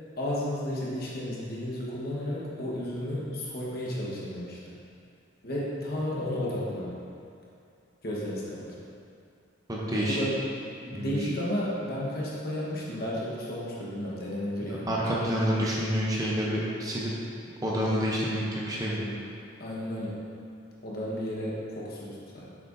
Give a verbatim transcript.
ağzınızda, işte, dişlerinizi, dilinizi kullanarak o üzümü soymaya çalışın demişti ve tamamen ona odaklanın. Gözlerinizi kapatın. Çok Bu da değişik. değişik ama ben birkaç defa yapmıştım. Belki etkisi olmuştur, bilmiyorum, denenebilir yani. Arka planda düşündüğün şeyleri silip odağını değiştirmek gibi bir şey mi? Aynen öyle. Odağını bir yere fokusluyorsun sadece.